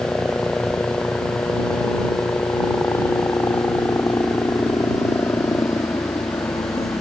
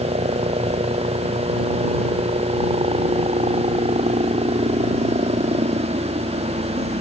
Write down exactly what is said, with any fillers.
(no speech)